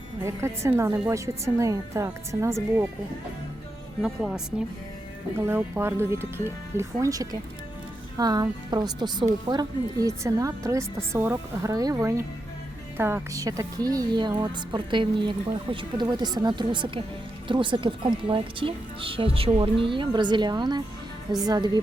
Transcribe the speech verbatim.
А яка ціна? Не бачу ціни. Так, ціна збоку. Ну, класні. Леопардові такі ліфончики. А, просто супер. І ціна триста сорок гривень. Так, ще такі є, от спортивні, якби я хочу подивитися на трусики. Трусики в комплекті, ще чорні є, бразиліани за дві